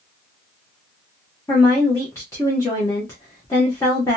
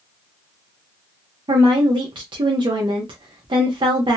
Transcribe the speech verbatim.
Her mind leaped to enjoyment, then fell back.